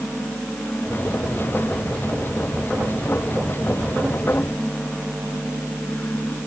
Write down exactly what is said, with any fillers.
(no speech)